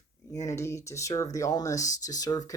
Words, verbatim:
unity, to serve the allness, to serve